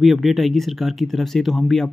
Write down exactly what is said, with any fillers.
भी अपडेट आएगी सरकार की तरफ से तो हम भी आप